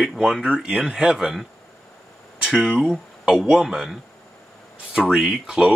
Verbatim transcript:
great wonder in heaven. Two, a woman. Three, clothed